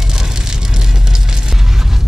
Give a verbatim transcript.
(no speech)